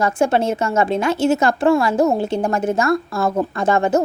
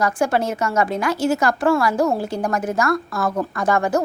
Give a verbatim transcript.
Accept பண்ணியிருக்காங்க அப்படின்னா இதுக்கப்புறம் வந்து உங்களுக்கு இந்த மாதிரி தான் ஆகும். அதாவது